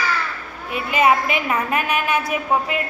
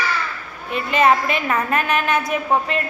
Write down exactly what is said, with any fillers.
એટલે આપણે નાના નાના જે પપેટ